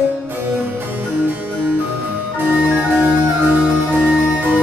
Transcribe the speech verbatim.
(no speech)